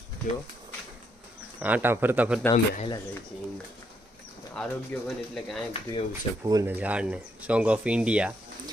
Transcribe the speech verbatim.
જો આટા ફરતા ફરતા અમે હાલા જાય છે. આરોગ્ય વન એટલે કે આ બધું એવું છે ફૂલ ને ઝાડ ને. Song of India